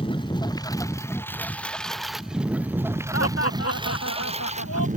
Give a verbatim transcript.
(no speech)